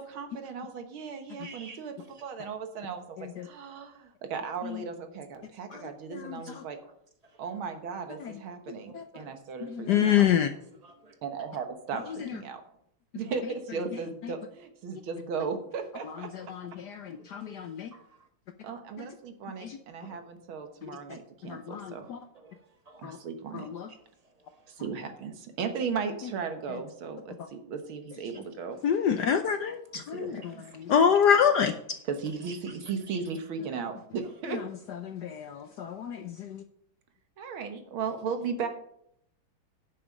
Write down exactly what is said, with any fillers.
confident. I was like, yeah, yeah, I'm gonna do it. Blah, blah, blah. Then all of a sudden, I was, I was like, like an hour later, I was like, okay, I gotta pack, I gotta do this, and I was just like, oh my God, this is happening, and I started freaking mm. out, and I haven't stopped freaking out. Sheila says, says, just go. Well, I'm gonna sleep on it, and I have until tomorrow night to cancel, so I'll sleep on it. See what happens. Anthony might try to go, so let's see. Let's see if he's able to go. Mm, all right. All right. Because he, he he sees me freaking out. On Southern Belle, so I want to exude. All righty. Well, we'll be back.